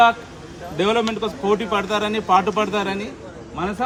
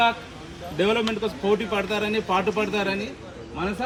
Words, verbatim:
development కోసం పోటీ పడతారని పాటు పడతారని మనసా